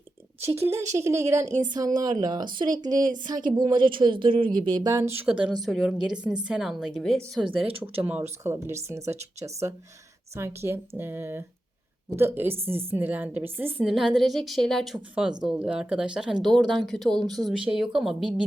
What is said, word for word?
Şekilden şekile giren insanlarla sürekli sanki bulmaca çözdürür gibi, ben şu kadarını söylüyorum gerisini sen anla gibi sözlere çokça maruz kalabilirsiniz açıkçası. Sanki e, bu da sizi sinirlendirebilir. Sizi sinirlendirecek şeyler çok fazla oluyor arkadaşlar. Hani doğrudan kötü olumsuz bir şey yok ama bir